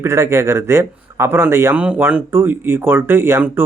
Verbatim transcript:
ரிப்பீட்டடாக கேட்குறது. அப்புறம் அந்த M one two equal to M two